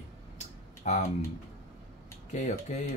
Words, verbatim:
Um, okay, okay.